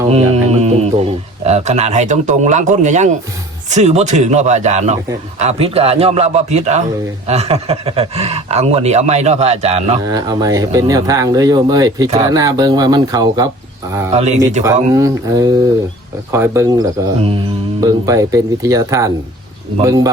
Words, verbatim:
เอาอยากให้มันตรงๆเอ่อขนาดให้ตรงๆลางคนก็ยังซื้อบ่ถึงเนาะพระอาจารย์เนาะอ่าผิดก็ยอมรับว่าผิดเอ้าอ่างวดนี้เอาใหม่เนาะพระอาจารย์เนาะเอาใหม่ให้เป็นแนวทางเด้อโยมเอ้ยพิจารณาเบิ่งว่ามันเข้ากับอ่าเลขที่เจ้าของเออคอยเบิ่งแล้วก็เบิ่งไปเป็นวิทยาทานเบิ่ง